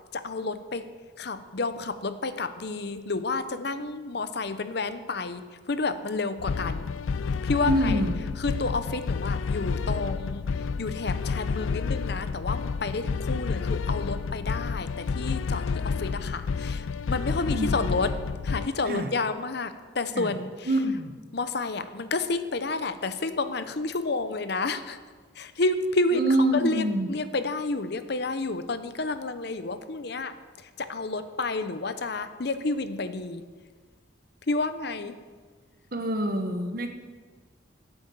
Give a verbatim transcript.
จะเอารถไปขับยอมขับรถไปกลับดีหรือว่าจะนั่งมอไซค์แว้นๆไปเพื่อแบบมันเร็วกว่ากันพี่ว่าไงคือตัวออฟฟิศหนูอะอยู่ตรงอยู่แถบชานเมืองนิดนึงนะแต่ว่าไปได้ทั้งคู่เลยคือเอารถไปได้แต่ที่จอดที่ออฟฟิศอะค่ะมันไม่ค่อยมีที่จอดรถหาที่จอดรถยาวมากแต่ส่วนมอไซค์อะมันก็ซิ่งไปได้แหละแต่ซิ่งประมาณครึ่งชั่วโมงเลยนะที่พี่วินเขาก็เรียกเรียกไปได้อยู่เรียกไปได้อยู่ตอนนี้ก็ลังเลอยู่ว่าพรุ่งนี้จะเอารถไปหรือว่าจะเรียกพี่วินไปดีพี่ว่าไงเออใน